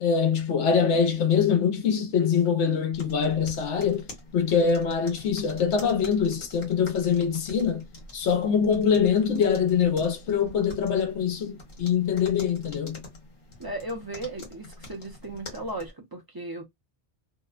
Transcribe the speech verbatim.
é, tipo, área médica mesmo, é muito difícil ter desenvolvedor que vai para essa área, porque é uma área difícil. Eu até estava vendo esses tempos de eu fazer medicina só como complemento de área de negócio para eu poder trabalhar com isso e entender bem, entendeu? É, eu vejo, isso que você disse tem muita lógica, porque eu